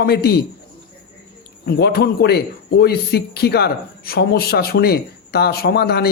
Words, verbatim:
committee গঠন করে ওই শিক্ষিকার সমস্যা শুনে তা সমাধানে